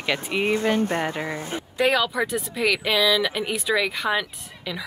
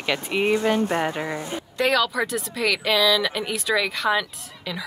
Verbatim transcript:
It gets even better. They all participate in an Easter egg hunt in